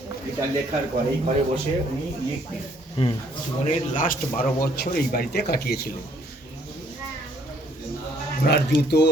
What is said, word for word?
এটা লেখার পরে এই ঘরে বসে উনি লিখতেন। জীবনের লাস্ট বারো বছর এই বাড়িতে কাটিয়েছিলেন। ওনার জুতো